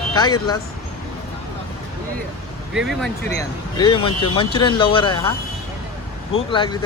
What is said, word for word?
काय घेतलास? Gravy Manchurian. Gravy Manchurian Manchurian lover आहे हा. भूक लागली